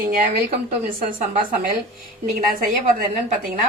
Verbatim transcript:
Welcome to mister சம்பா சமையல். இன்னைக்கு நான் செய்ய போறது என்னன்னு பாத்தீங்கன்னா